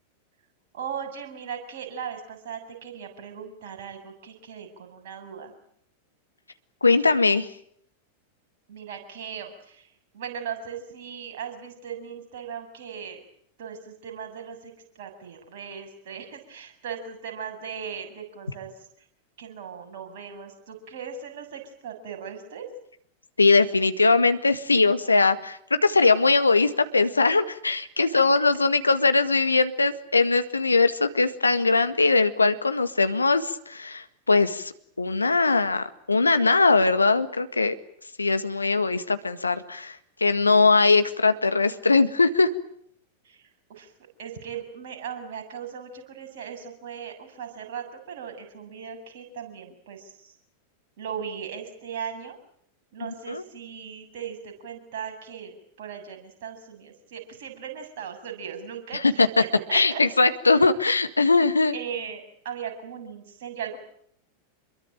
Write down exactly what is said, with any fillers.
Oye, mira que la vez pasada te quería preguntar algo que quedé con una duda. Cuéntame. Mira que, bueno, no sé si has visto en Instagram que todos estos temas de los extraterrestres, todos estos temas de, de cosas que no, no vemos. ¿Tú crees en los extraterrestres? Sí, definitivamente sí. O sea, creo que sería muy egoísta pensar que somos los únicos seres vivientes en este universo que es tan grande y del cual conocemos, pues, una, una nada, ¿verdad? Creo que sí es muy egoísta pensar que no hay extraterrestres. Uf, es que me, a mí me causa mucha curiosidad. Eso fue, uf, hace rato, pero es un video que también, pues, lo vi este año. No sé Ujú. si te diste cuenta que por allá en Estados Unidos, siempre, siempre en Estados Unidos, nunca aquí, Exacto. eh, había como un incendio, algo.